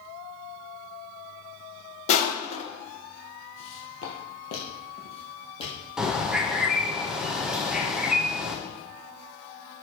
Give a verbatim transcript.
(no speech)